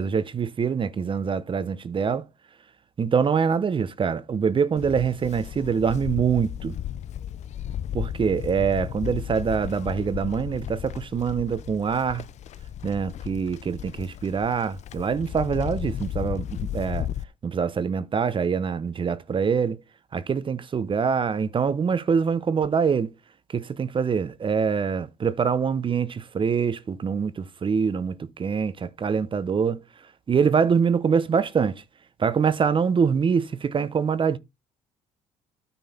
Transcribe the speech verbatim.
Eu já tive filho, né, quinze anos atrás, antes dela. Então não é nada disso, cara. O bebê, quando ele é recém-nascido, ele dorme muito. Porque é, quando ele sai da, da barriga da mãe, né, ele tá se acostumando ainda com o ar, né, que, que ele tem que respirar. E lá ele não precisava fazer nada disso, não precisava, é, não precisava se alimentar, já ia na- direto para ele. Aqui ele tem que sugar, então algumas coisas vão incomodar ele. O que que você tem que fazer? É, preparar um ambiente fresco, não muito frio, não muito quente, acalentador. E ele vai dormir no começo bastante. Vai começar a não dormir se ficar incomodadinho.